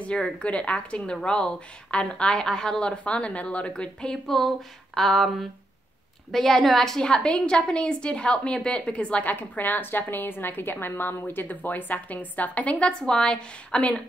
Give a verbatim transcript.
you're good at acting the role. And I, I had a lot of fun. I met a lot of good people. Um, But yeah, no, actually being Japanese did help me a bit because like I can pronounce Japanese and I could get my mum, we did the voice acting stuff. I think that's why, I mean,